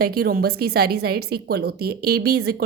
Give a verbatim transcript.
ताकि रोम्बस की सारी साइड्स इक्वल होती है। A B is equal